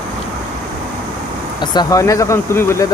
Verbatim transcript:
আচ্ছা হয় না যখন তুমি বললে